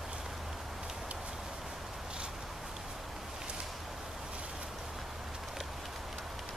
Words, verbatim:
(no speech)